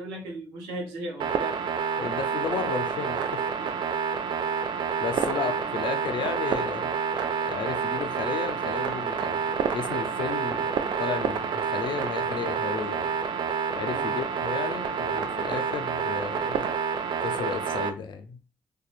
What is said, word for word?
لك المشاهد زهق بس ده مرة مش بس بقى في الآخر يعني عرف يجيب الخلية الخلية اسم الفيلم طالع من الخلية اللي هي خلية إرهابية عرف يجيبها يعني وفي الآخر قصة بقت سعيدة يعني.